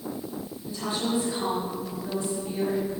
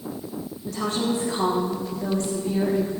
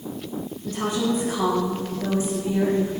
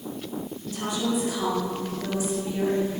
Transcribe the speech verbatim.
Natasha was calm, though severe.